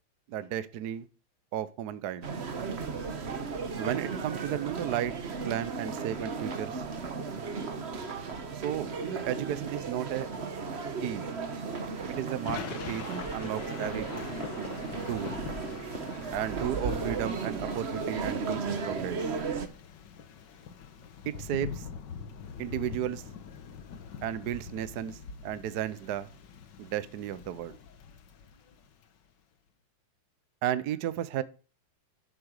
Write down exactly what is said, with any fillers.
the destiny of humankind. When it comes to the you know, the light, plan, and shape and futures, so you know, education is not a key; it is the master key that unlocks every door and door of freedom and opportunity and peace and progress. It shapes individuals and builds nations and designs the destiny of the world. And each of us has